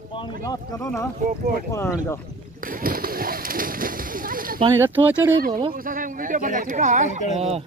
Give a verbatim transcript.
पानी रात करो ना पानी का पानी रथो चढ़े बाबा वीडियो बना ठीक है।